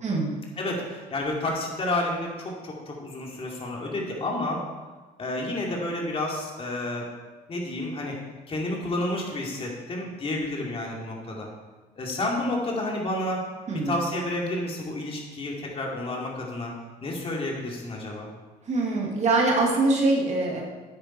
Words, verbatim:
Hımm. Evet, yani, böyle, taksitler hâlinde çok, çok, çok uzun süre sonra ödedi ama, eee, yine de, böyle, biraz, eee, ne diyeyim, hani, kendimi kullanılmış gibi hissettim diyebilirim, yani, bu noktada. Eee, sen bu noktada, hani, bana bir Hımm. tavsiye verebilir misin bu ilişkiyi tekrar onarmak adına? Ne söyleyebilirsin acaba? Hımm. Yani, aslında şey, eee